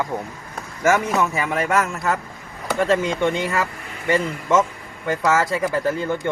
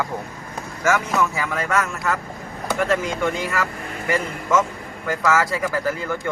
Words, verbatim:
ครับผมแล้วมีของแถมอะไรบ้างนะครับก็จะมีตัวนี้ครับเป็นบล็อกไฟฟ้าใช้กับแบตเตอรี่รถยนต์